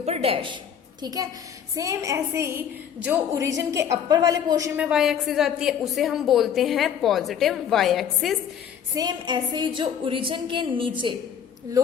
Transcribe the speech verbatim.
ऊपर डैश, ठीक है। सेम ऐसे ही जो ओरिजिन के अपर वाले पोर्शन में वाई एक्सिस आती है उसे हम बोलते हैं पॉजिटिव वाई एक्सिस। सेम ऐसे ही जो ओरिजिन के नीचे